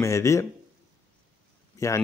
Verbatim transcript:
هذه يعني